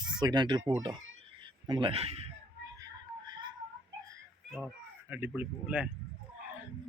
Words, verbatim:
സെക്കൻഡായിട്ടൊരു പൂ കേട്ടോ നമ്മളെ അടിപൊളി പൂ അല്ലേ.